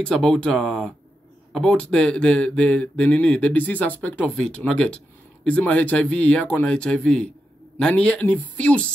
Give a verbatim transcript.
about uh, about the the the the nini the disease aspect of it. Una get? Izima H I V yako na H I V. Na ni, ni few